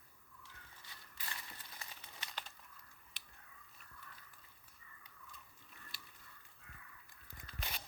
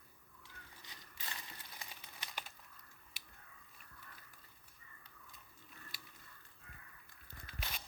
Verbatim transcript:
(no speech)